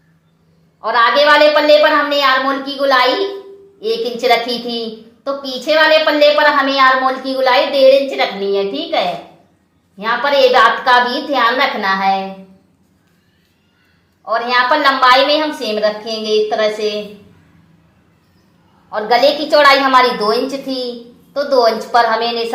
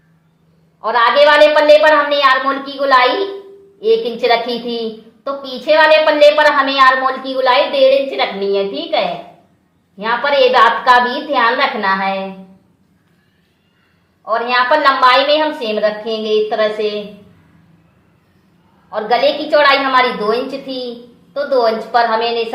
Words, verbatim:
और आगे वाले पल्ले पर हमने आर्मोल की गोलाई एक इंच रखी थी, तो पीछे वाले पल्ले पर हमें आर्मोल की गोलाई डेढ़ इंच रखनी है। ठीक है, यहाँ पर ये बात का भी ध्यान रखना है। और यहाँ पर लंबाई में हम सेम रखेंगे इस तरह से। और गले की चौड़ाई हमारी दो इंच थी, तो दो इंच पर हमें